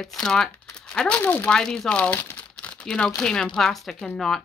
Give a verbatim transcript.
It's not, I don't know why these all, you know, came in plastic and not